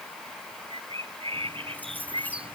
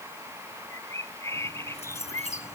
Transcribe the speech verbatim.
(no speech)